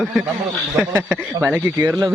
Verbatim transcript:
മലക്ക് കേറില്ല